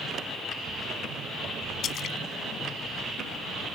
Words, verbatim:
(no speech)